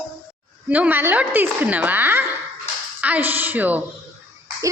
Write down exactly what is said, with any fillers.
నువ్వు మళ్ళీ ఒకటి తీసుకున్నావా? అయ్యో